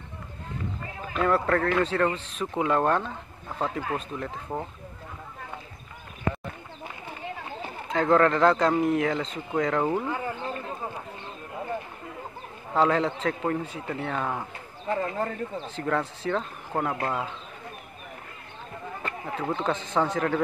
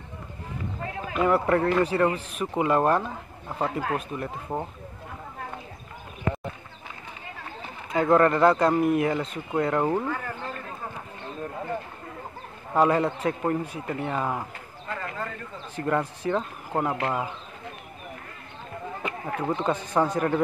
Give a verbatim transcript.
Ngayon magpregrino sila sukulawan. Afatin posto letefo. Agora dada kami hela suku Raul. Kalau hela checkpoint sita niya segurança sira kona ba atributo ka sansira de